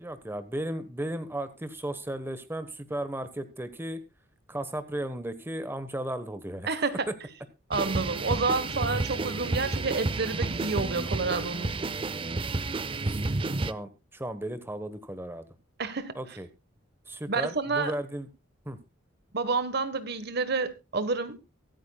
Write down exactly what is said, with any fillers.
Yok ya, benim benim aktif sosyalleşmem süpermarketteki kasap reyonundaki amcalarla oluyor ya. Anladım. O zaman sana çok uygun bir yer çünkü etleri de iyi oluyor Colorado'nun. Şu an şu an beni tavladı Colorado. Okey. Ben Süper. Bu sana verdiğim. Hı, babamdan da bilgileri alırım.